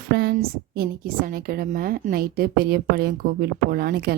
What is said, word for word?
friends, இன்றைக்கி சனிக்கிழமை night Periyapalayam கோவில் போகலான்னு கிளம்பி